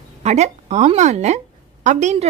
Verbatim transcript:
அட ஆமாம்ல அப்படின்ற